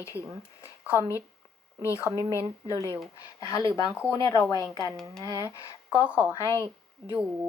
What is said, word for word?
ถึงคอมมิตมีคอมมิตเมนต์เร็วๆนะคะหรือบางคู่เนี่ยระแวงกันนะคะก็ขอให้อยู่